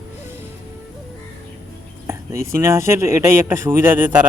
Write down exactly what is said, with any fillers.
তো এই চীনা হাঁসের এটাই একটা সুবিধা যে তারা